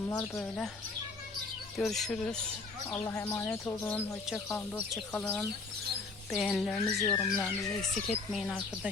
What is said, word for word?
Bunlar böyle. Görüşürüz. Allah'a emanet olun. Hoşça kalın, hoşça kalın. Beğenilerinizi, yorumlarınızı eksik etmeyin arkadaşlar.